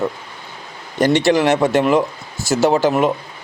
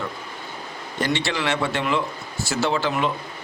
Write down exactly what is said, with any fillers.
ఎన్నికల నేపథ్యంలో సిద్ధవటంలో